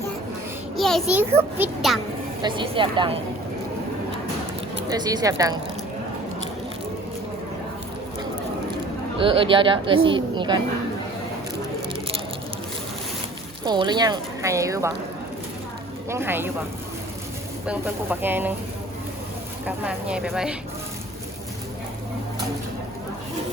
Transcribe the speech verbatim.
ใหญ่สีคือปิดดังแต่สีแสบดังแต่สีแสบดังเออเออเดี๋ยวเดี๋ยวเออสีนี่ก่อนโหหรือยังหายอยู่บ่ยังหายอยู่บ่เบิ่งเบิ่งปูปักใหญ่นึงกลับมาใหญ่ไปไป